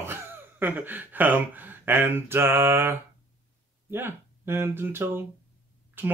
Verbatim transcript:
um, and uh, yeah, and until